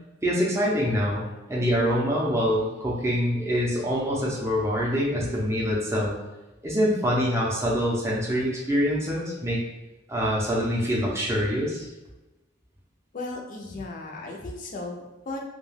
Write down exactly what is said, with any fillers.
Feels exciting now, and the aroma while cooking is almost as rewarding as the meal itself. Isn't it funny how subtle sensory experiences make uh, suddenly feel luxurious? Well, yeah, I think so. But